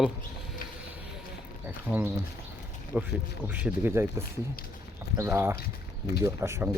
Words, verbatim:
এখন অফিসের দিকে যাইতেছি, আপনারা ভিডিওটার সঙ্গে